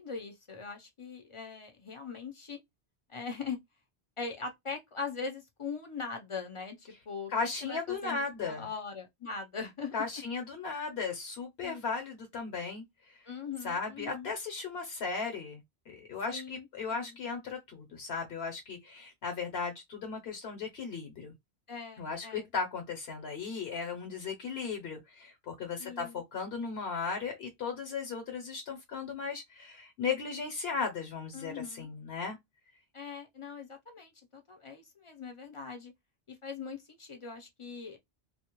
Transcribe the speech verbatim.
doido isso. Eu acho que, eh, realmente, eh eh, até às vezes com o nada, né, tipo: "O que que você vai Caixinha do fazer nessa nada. hora?". Nada. Caixinha do nada, é super Sim. válido também, Uhum, sabe. Até uhum. assistir uma série, eu acho que Sim, eu acho sim. que entra tudo, sabe. Eu acho que, na verdade, tudo é uma questão de equilíbrio. É, Eu acho que o que é. está acontecendo aí é um desequilíbrio, porque você está Sim. focando numa área e todas as outras estão ficando mais negligenciadas, vamos dizer assim, Uhum. né. É, não, exatamente, total é isso mesmo, é verdade. E faz muito sentido, eu acho que